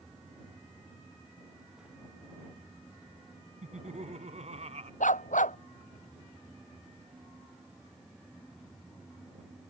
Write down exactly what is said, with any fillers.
(no speech)